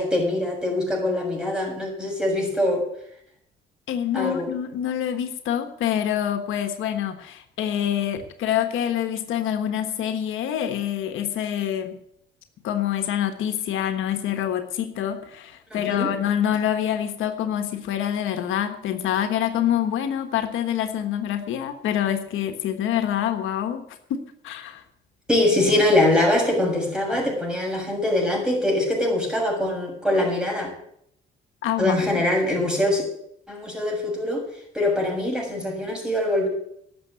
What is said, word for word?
te mira, te busca con la mirada. No sé si has visto Eh, no, algo. no, no lo he visto, pero pues bueno, eh, creo que lo he visto en alguna serie, eh, ese, como esa noticia, ¿no? Ese robotcito, pero Ujú. no, no lo había visto como si fuera de verdad. Pensaba que era como, bueno, parte de la escenografía, pero es que si es de verdad, wow. Sí, sí, sí, no, y le hablabas, te contestaba, te ponían la gente delante y te- es que te buscaba con, con la mirada. Ah, Todo en wow. general, el museo es el museo del futuro, pero para mí la sensación ha sido al volver.